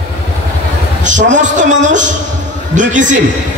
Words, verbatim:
সমস্ত মানুষ দুই কিসিম।